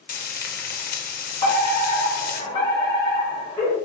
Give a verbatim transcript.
(no speech)